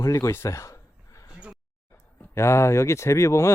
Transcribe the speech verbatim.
흘리고 있어요. 야, 여기 제비봉은